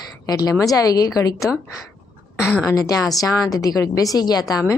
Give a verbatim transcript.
એટલે મજા આવી ગઈ ઘડીક તો. અને ત્યાં શાંતિથી ઘડીક બેસી ગયા હતા અમે.